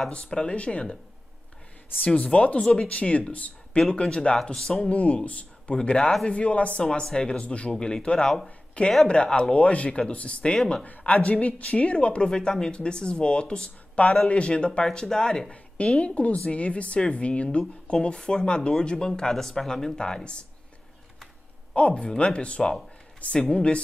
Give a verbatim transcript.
para a legenda. Se os votos obtidos pelo candidato são nulos por grave violação às regras do jogo eleitoral, quebra a lógica do sistema admitir o aproveitamento desses votos para a legenda partidária, inclusive servindo como formador de bancadas parlamentares. Óbvio, não é, pessoal? Segundo esse